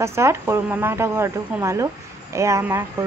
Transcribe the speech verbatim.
পাছত সৰু মামাহঁতৰ ঘৰটো সোমালোঁ। এয়া আমাৰ সৰু